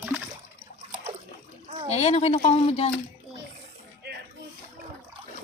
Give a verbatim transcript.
Ayan, ang kinukuha mo dyan.